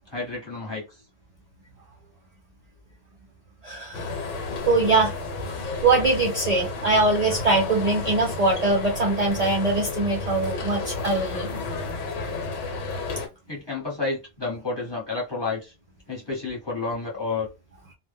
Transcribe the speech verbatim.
hydrated on hikes. Oh, yeah. What did it say? I always try to bring enough water, but sometimes I underestimate how much I will need. It emphasized the importance of electrolytes, especially for longer or